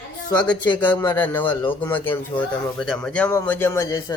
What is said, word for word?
સ્વાગત છે એક મારા નવા લોગમાં. કેમ છો તમે બધા? મજામાં મજામાં જશો